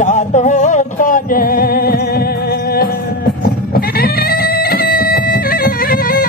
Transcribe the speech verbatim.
तो काजे